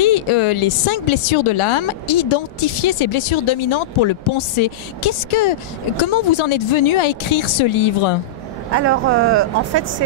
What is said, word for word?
Euh, les cinq blessures de l'âme, identifier ces blessures dominantes pour le penser. Qu'est-ce que, comment vous en êtes venu à écrire ce livre? Alors, euh, en fait, c'est